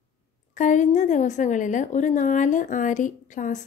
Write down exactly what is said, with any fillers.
കഴിഞ്ഞ ദിവസങ്ങളിൽ ഒരു നാല് ആരി ക്ലാസ്